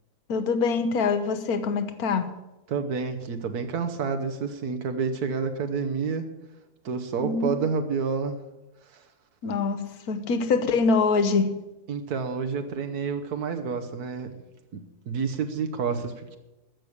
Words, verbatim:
Tudo bem, Theo? E você, como é que tá? Tô bem aqui, tô bem cansado, isso sim. Acabei de chegar da academia, tô só o pó da Hum, rabiola. Nossa, o que que você treinou hoje? Então, hoje eu treinei o que eu mais gosto, né? Bíceps e costas, porque